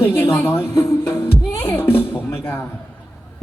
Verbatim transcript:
เป็นไงหนอนน้อย พี่ ผมไม่กล้า